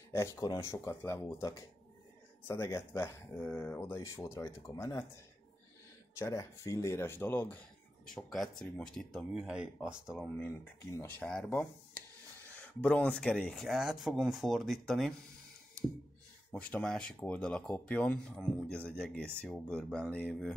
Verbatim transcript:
Egykoron sokat le voltak szedegetve, ö, oda is volt rajtuk a menet. Csere, filléres dolog, sokkal egyszerűbb most itt a műhely asztalon, mint kinn a sárba. Bronzkerék, át fogom fordítani. Most a másik oldala kopjon, amúgy ez egy egész jó bőrben lévő